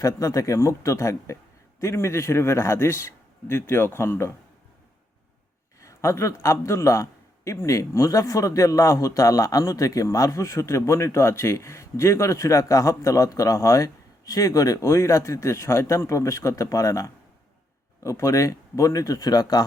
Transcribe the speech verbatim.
ফিতনা থেকে মুক্ত থাকবে। তিরমিজি শরীফের হাদিস, দ্বিতীয় খণ্ড। হযরত আব্দুল্লাহ ইবনে মুজাফফর রাদিয়াল্লাহু তাআলা আনহু থেকে মারফু সূত্রে বর্ণিত আছে, যে ঘরে সূরা কাহফ তেলাওয়াত করা হয় সেই ঘরে ওই রাত্রিতে শয়তান প্রবেশ করতে পারে না। উপরে বর্ণিত সূরা কাহফ